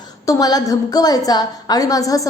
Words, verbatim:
तो मला धमकवायचा आणि माझा